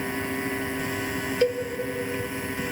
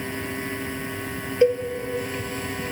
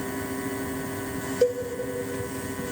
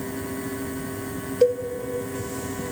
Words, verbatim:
(no speech)